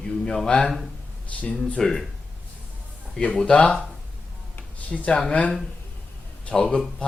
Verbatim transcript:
유명한 진술. 그게 뭐다? 시장은 저급한